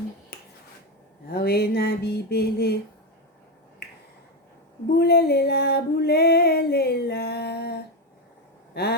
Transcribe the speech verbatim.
awe na bibele bulelela bulelela